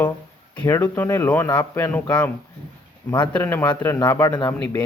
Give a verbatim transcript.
ખેડૂતોને લોન આપવાનું કામ માત્ર ને માત્ર નાબાર્ડ નામની બેંક